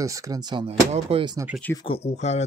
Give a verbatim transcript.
skręcone. Logo jest naprzeciwko ucha, ale